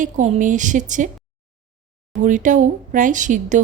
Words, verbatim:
কমে এসেছে। ভুঁড়িটাও প্রায় সিদ্ধ